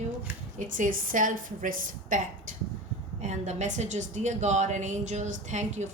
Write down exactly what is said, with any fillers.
It says self-respect. And the message is, dear God and angels, thank you